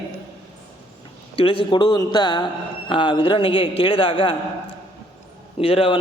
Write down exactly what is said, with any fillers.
ತಿಳಿಸಿಕೊಡುವಂತ ವಿದುರನಿಗೆ ಕೇಳಿದಾಗ ವಿದುರವನ್ನು